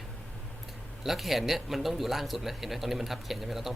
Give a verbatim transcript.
แล้วแขนเนี้ยมันต้องอยู่ล่างสุดนะเห็นไหมตอนนี้มันทับแขนใช่ไหมเราต้อง